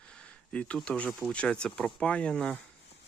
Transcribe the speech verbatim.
І тут вже, виходить, пропаяна.